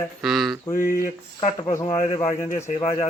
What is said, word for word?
ਕੋਈ ਘੱਟ ਪਸ਼ੂ ਵਾਲੇ ਦੇ ਵਗ ਜਾਂਦੀ ਹੈ ਸੇਵਾ ਜ਼ਿਆਦਾ